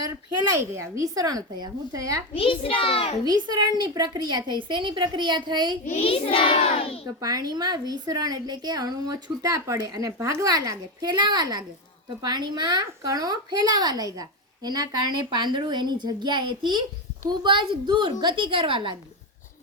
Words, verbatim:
ફેલાઈ ગયા, વિસરણ થયા. શું થયા? વિસરણ. વિસરણની પ્રક્રિયા થઈ. શેની પ્રક્રિયા થઈ? વિસરણ. તો પાણીમાં વિસરણ એટલે કે અણુઓ છૂટા પડે અને ભાગવા લાગે, ફેલાવા લાગે. તો પાણીમાં કણો ફેલાવા લાગ્યા, એના કારણે પાંદડું એની જગ્યાએથી ખૂબ જ દૂર ગતિ કરવા લાગ્યું.